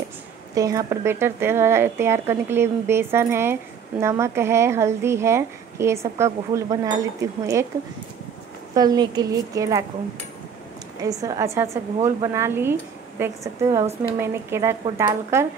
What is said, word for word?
तो यहाँ पर बैटर तैयार करने के लिए बेसन है, नमक है, हल्दी है, ये सब का घोल बना लेती हूँ एक तलने के लिए केला को। ऐसा अच्छा से घोल बना ली, देख सकते हो। उसमें मैंने केला को डालकर